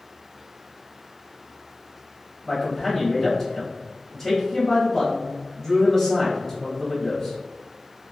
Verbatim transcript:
My companion made up to him, and taking him by the button, drew him aside into one of the windows.